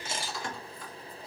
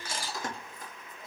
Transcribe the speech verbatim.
(no speech)